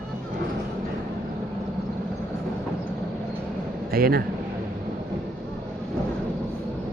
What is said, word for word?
Ayan na.